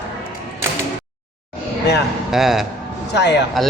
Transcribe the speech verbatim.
เนี่ยเออใช่อ่ะ